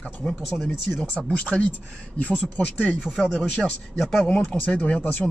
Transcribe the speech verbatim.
quatre-vingts pour cent des métiers, donc ça bouge très vite. Il faut se projeter, il faut faire des recherches. Il n'y a pas vraiment de conseiller d'orientation